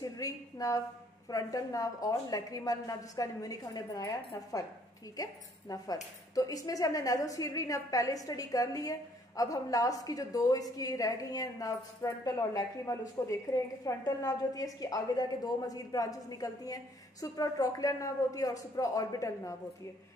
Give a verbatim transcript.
Ciliary nerve, frontal nerve और lacrimal nerve जिसका numeric हमने बनाया नफर, ठीक है, नफर। तो इसमें से हमने नासोसिलरी नर्व पहले स्टडी कर ली है। अब हम लास्ट की जो दो इसकी रह गई हैं नर्व, फ्रंटल और लैक्रिमल, उसको देख रहे हैं कि फ्रंटल नर्व जो होती है इसकी आगे जाके दो मजीद ब्रांचेस निकलती हैं, सुप्राट्रोक्युलर नर्व होती है और सुप्रा ऑर्बिटल नर्व होती है।